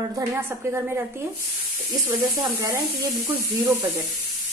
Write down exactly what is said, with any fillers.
और धनिया सबके घर में रहती है, तो इस वजह से हम कह रहे हैं कि ये बिल्कुल जीरो बजट